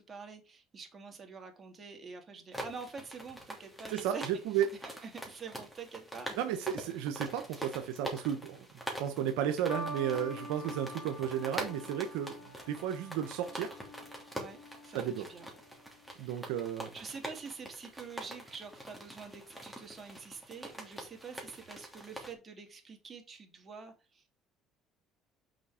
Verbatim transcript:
parler et je commence à lui raconter et après je dis: «Ah mais en fait c'est bon, t'inquiète pas, C'est je ça, sais». j'ai trouvé. C'est bon, t'inquiète pas. Non mais c'est c'est je sais pas pourquoi ça fait ça, parce que bon, je pense qu'on n'est pas les seuls, hein, mais euh, je pense que c'est un truc un peu général, mais c'est vrai que des fois juste de le sortir, Ouais, ça ça fait du débloque. bien. Donc euh, Je sais pas si c'est psychologique, genre t'as besoin d'ex tu te sens exister, ou je sais pas si c'est parce que le fait de l'expliquer, tu dois